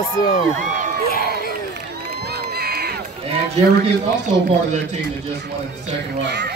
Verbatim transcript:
And Jerry is also part of that team that just won in the second round.